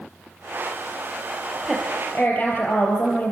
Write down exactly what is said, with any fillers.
Eric, after all, it was only